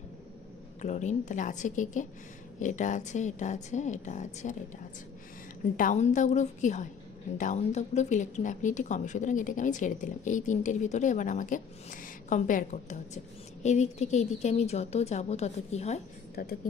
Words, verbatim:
Chlorine. তাহলে আছে কে কে? এটা আছে, এটা আছে, এটা আছে, আর এটা আছে। ডাউন দ্য গ্রুপ কী হয়? Down the group electron affinity কমে, সুতরাং এটাকে আমি ছেড়ে দিলাম। এই তিনটের ভিতরে এবার আমাকে কম্পেয়ার করতে হচ্ছে। এই দিক থেকে এই দিকে আমি যত যাব তত কী হয়, তত